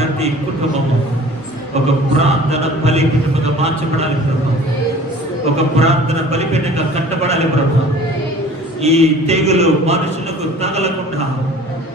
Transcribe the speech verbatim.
ప్రతి కుటుంబము ఒక ప్రార్థన బలిపీఠముగా మార్చబడాలి ప్రభు. ఒక ప్రార్థన బలిపీఠంగా కట్టబడాలి ప్రభు. ఈ తెగులు మనుషులకు తగలకుండా